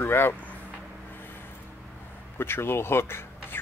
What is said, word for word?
throughout. Put your little hook